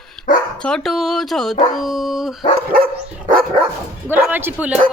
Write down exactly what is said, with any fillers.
छोटू छोटू गुलाबाची फुलं